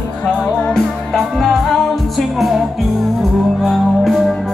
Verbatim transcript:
เขาตักน้ำช่วยงอกดูเงา